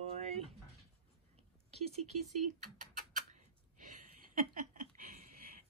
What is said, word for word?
boy. Kissy, kissy.